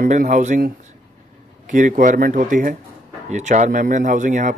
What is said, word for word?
Membrane housing की requirement होती है। ये चार मेम्ब्रेन हाउसिंग यहाँ